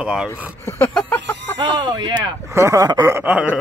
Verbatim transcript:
Oh yeah.